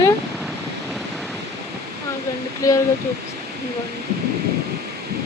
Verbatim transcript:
ఆగండి క్లియర్గా చూపిస్తాను.